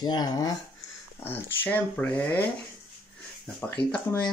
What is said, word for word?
Yan. At syempre, napakita ko na yan